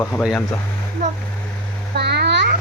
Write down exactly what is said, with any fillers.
बाई आमचा